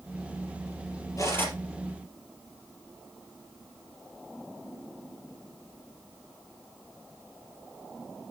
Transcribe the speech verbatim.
(no speech)